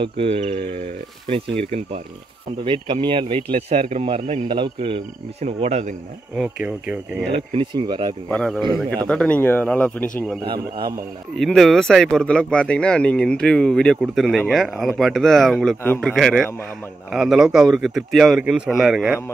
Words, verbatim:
அளவுக்கு ஃபினிஷிங் இருக்குன்னு பாருங்கள். அந்த வெயிட் கம்மியாக வெயிட் லெஸ்ஸாக இருக்கிற மாதிரி இருந்தால் இந்த அளவுக்கு மிஷின் ஓடாதுங்க. ஓகே ஓகே ஓகே இந்த அளவுக்கு ஃபினிஷிங் வராதுங்க. வராது வராது கிட்டத்தட்ட நீங்கள் நல்லா ஃபினிஷிங் வந்து. ஆமாங்கண்ணா. இந்த விவசாயி பொறுத்தளவுக்கு பார்த்தீங்கன்னா நீங்கள் இன்டர்வியூ வீடியோ கொடுத்துருந்தீங்க, அதை பாட்டு தான் அவங்களுக்கு கூப்பிட்டுருக்காரு. ஆமாம் ஆமாங்கண்ணா. அந்த அளவுக்கு அவருக்கு திருப்தியாகவும் இருக்குன்னு சொன்னாருங்க.